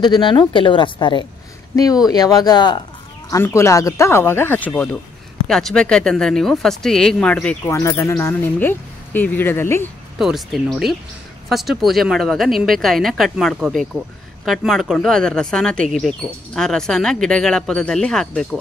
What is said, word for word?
ಒಂದು ದಿನನೂ ಕೆಲವರು ಹಚ್ತಾರೆ. ನೀವು ಯಾವಾಗ ಅನುಕೂಲ ಆಗುತ್ತಾ ಆವಾಗ ಹಚ್ಚಬಹುದು. ಹಚ್ಚಬೇಕಾಯ್ತಂದ್ರೆ ನೀವು ಫಸ್ಟ್ ಹೇಗೆ ಮಾಡಬೇಕು ಅನ್ನೋದನ್ನು ನಾನು ನಿಮಗೆ ಈ ವಿಡಿಯೋದಲ್ಲಿ ತೋರಿಸ್ತೀನಿ ನೋಡಿ. ಫಸ್ಟ್ ಪೂಜೆ ಮಾಡುವಾಗ ನಿಂಬೆಕಾಯಿನ ಕಟ್ ಮಾಡ್ಕೋಬೇಕು. ಕಟ್ ಮಾಡಿಕೊಂಡು ಅದರ ರಸನ ತೆಗಿಬೇಕು. ಆ ರಸನ ಗಿಡಗಳ ಪದದಲ್ಲಿ ಹಾಕಬೇಕು.